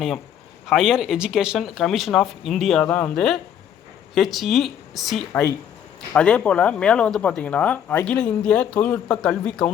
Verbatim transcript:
Higher education commission of India தான் வந்து ஹெச்இசிஐ. அதே போல் மேலே வந்து பார்த்திங்கன்னா அகில இந்திய தொழில்நுட்ப கல்வி கவுன்சில்